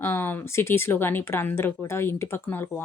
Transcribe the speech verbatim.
సిటీస్లో కానీ ఇప్పుడు అందరూ కూడా ఇంటి పక్కన వాళ్ళకి